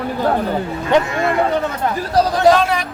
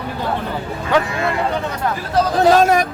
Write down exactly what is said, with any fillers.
What?